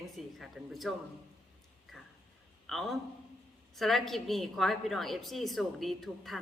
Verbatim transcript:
จังซี่ค่ะท่านผู้ชมค่ะเอาสำหรับคลิปนี้ขอให้พี่น้อง เอฟ ซี โชคดีทุกท่าน